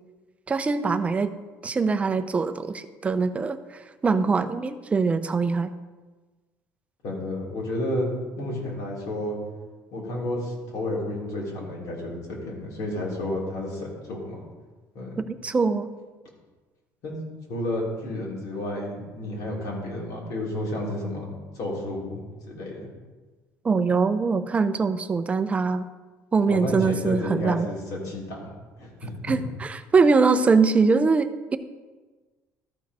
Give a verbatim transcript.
就要先把它埋在现在他在做的东西的那个漫画里面，所以我觉得超厉害。真的，我觉得目前来说，我看过头尾呼应最强的应该就是这篇了，所以才说它是神作嘛。对，没错，那除了巨人之外，你还有看别的吗？比如说像是什么咒术之类的。哦，有我有看《咒术》，但是它后哦，面真的那前阵是很烂，子应该是生气党。我也没有到生气，就是一